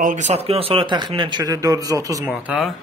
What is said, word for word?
Alqı-satqıdan sonra təxminən düşəcək dörd yüz otuz manata.